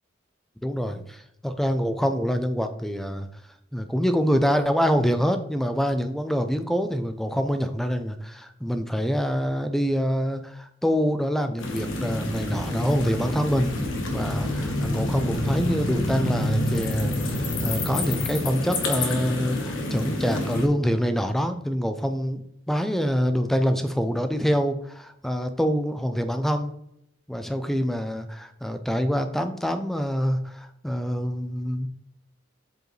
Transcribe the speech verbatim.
Đúng rồi, thật ra Ngộ Không cũng là nhân vật thì à, à, cũng như con người ta đâu có ai hoàn thiện hết, nhưng mà qua những vấn đề biến cố thì Ngộ Không mới nhận ra rằng là mình phải à, đi à, tu để làm những việc à, này nọ để hoàn thiện bản thân mình. Và Ngộ Không cũng thấy như Đường Tăng là về, à, có những cái phẩm chất à, chững chạc và lương thiện này nọ đó, cho nên Ngộ Không bái à, Đường Tăng làm sư phụ đỡ đi theo à, tu hoàn thiện bản thân. Và sau khi mà ờ, trải qua tám tám ờ, ờ,